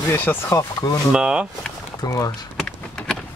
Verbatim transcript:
Wiesz o schowku, no. no. Tu masz.